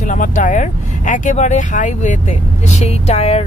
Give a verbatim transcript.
আমার টায়ার একেবারে হাইওয়েতে, সেই টায়ার